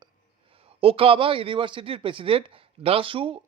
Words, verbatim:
ওকামা ইউনিভার্সিটির প্রেসিডেন্ট নাসু